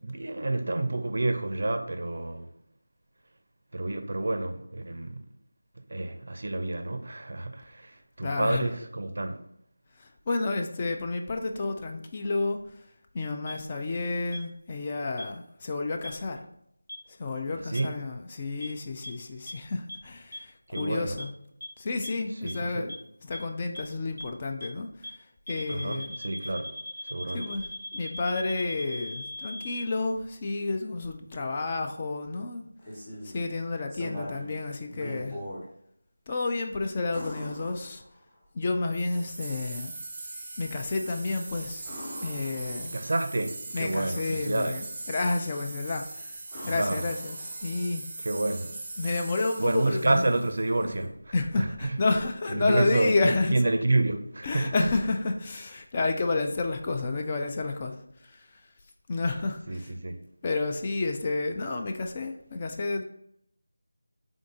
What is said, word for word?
Bien, está un poco viejo ya, pero, pero, bien- pero bueno, em, eh, así es la vida, ¿no? ¿Tus Claro. padres cómo están? Bueno, este, por mi parte todo tranquilo. Mi mamá está bien. Ella se volvió a casar. Se volvió a casar mi ¿Sí? mamá. Sí, sí, sí, sí, sí. Qué bueno. Curioso. Sí, sí, Sí, sí, está, sí. está contenta, eso es lo importante, ¿no? Ajá, Eh, sí, claro, sí, seguramente. pues, mi padre tranquilo, sigue con su trabajo, ¿no? This is Sigue teniendo la tienda somebody también, así getting que bored. todo bien por ese lado con ellos dos. Yo más bien, este, me casé también, pues. Eh, ¿Te casaste? Qué me bueno, casé, me... felicidades. Gracias, pues, ¿verdad? Gracias, Ah, gracias. Y qué bueno. me demoré un Bueno, poco, uno pero se al casa, el final... otro se divorcia. No, En no el lo resto se digas. defiende el equilibrio. Claro, hay que balancear las cosas, no hay que balancear las cosas. No, Sí, sí, sí. pero sí, este, no, me casé, me casé